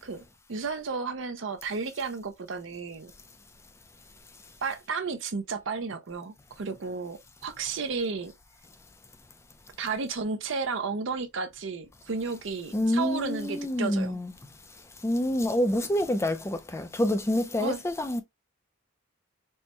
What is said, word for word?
그 유산소 하면서 달리기 하는 것보다는 빠, 땀이 진짜 빨리 나고요. 그리고 확실히 다리 전체랑 엉덩이까지 근육이 음. 차오르는 게 느껴져요. 음, 어, 무슨 얘기인지 알 것 같아요. 저도 진 밑에 어, 헬스장